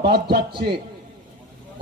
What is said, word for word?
বাদ যাচ্ছে।